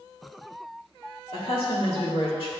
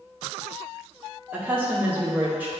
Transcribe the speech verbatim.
A custom is beverage